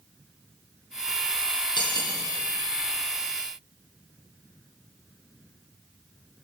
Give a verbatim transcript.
(no speech)